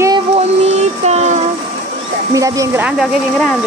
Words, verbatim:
¡Qué bonita! Mira, bien grande, que bien grande.